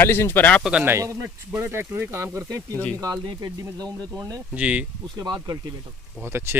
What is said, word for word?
चालीस इंच पर है आपका गन्ना है। अपने बड़े ट्रैक्टर से काम करते हैं, टीलर निकाल दें, पेडी में जमीन तोड़ने जी, उसके बाद कल्टीवेटर। बहुत अच्छे